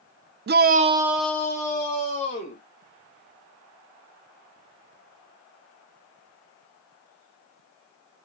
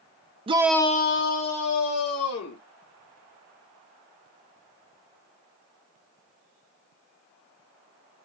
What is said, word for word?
Gol!